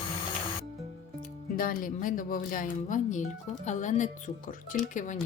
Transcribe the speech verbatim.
Далі ми додаємо ванільку, але не цукор, тільки ванільку.